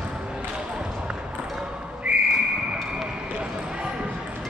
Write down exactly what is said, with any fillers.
(no speech)